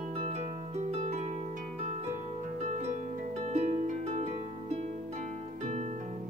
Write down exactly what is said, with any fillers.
(no speech)